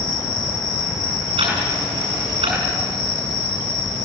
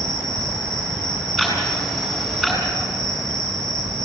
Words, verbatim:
(no speech)